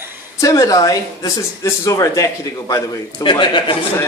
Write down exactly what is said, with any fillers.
Tim and I, this is, this is over a decade ago by the way, don't worry.